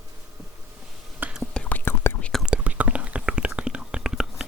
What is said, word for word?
There we go, there we go, there we go. Now I can do it, okay, now I can do it, okay.